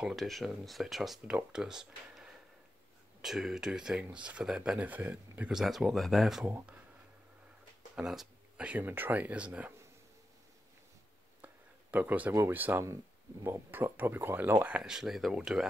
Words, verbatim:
politicians, they trust the doctors to do things for their benefit, because that's what they're there for. And that's a human trait, isn't it? But of course there will be some, well, pro probably quite a lot actually, that will do it